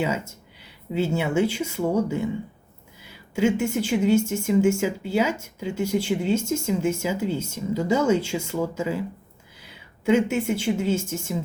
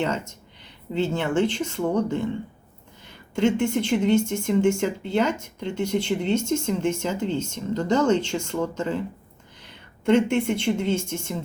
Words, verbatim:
п'ять. Відняли число один. три тисячі двісті сімдесят п'ять, три тисячі двісті сімдесят вісім. Додали число три. три тисячі двісті сімдесят